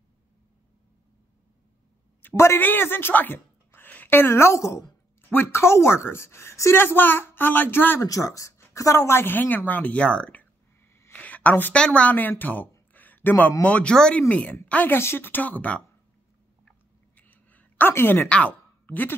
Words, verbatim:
But it is in trucking and local with co-workers. See, that's why I like driving trucks, because I don't like hanging around the yard. I don't stand around there and talk. Them are majority men. I ain't got shit to talk about. I'm in and out. Get the